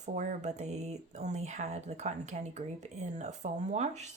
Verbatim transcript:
for, but they only had the cotton candy grape in a foam wash.